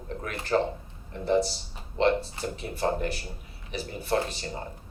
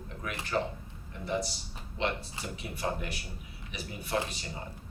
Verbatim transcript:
a great job. And that's what Temkin Foundation has been focusing on.